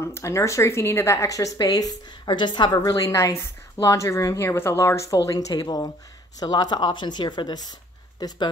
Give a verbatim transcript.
a nursery if you needed that extra space, or just have a really nice laundry room here with a large folding table. So lots of options here for this, this bone